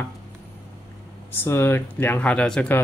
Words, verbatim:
是量它的这个